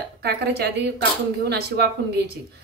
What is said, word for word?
काय करायची, आधी कापून घेऊन अशी वाफून घ्यायची.